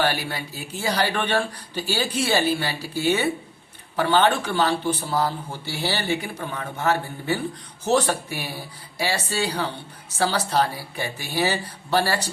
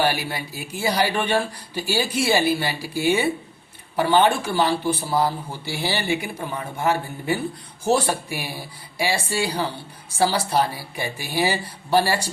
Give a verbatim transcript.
Element एक ही है hydrogen, तो एक ही एलिमेंट के परमाणु क्रमांक तो समान होते हैं लेकिन परमाणु भार भिन्न भिन्न हो सकते हैं। ऐसे हम समस्थानिक कहते हैं। One H